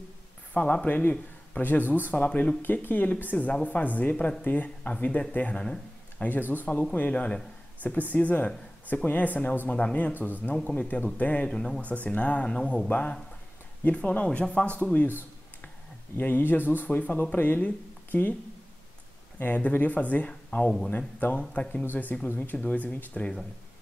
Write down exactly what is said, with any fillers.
falar para ele, para Jesus falar para ele o que, que ele precisava fazer para ter a vida eterna, né? Aí Jesus falou com ele, olha, você precisa, você conhece, né, os mandamentos, não cometer adultério, não assassinar, não roubar. E ele falou, não, eu já faço tudo isso. E aí Jesus foi e falou para ele que é, deveria fazer algo, né? Então está aqui nos versículos vinte e dois e vinte e três, olha.